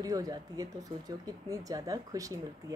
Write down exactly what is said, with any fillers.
पूरी हो जाती है तो सोचो कितनी ज़्यादा खुशी मिलती है।